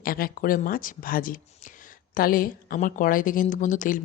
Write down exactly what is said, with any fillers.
এক এক করে মাছ ভাজি। তাহলে আমার কড়াইতে কিন্তু বন্ধু তেল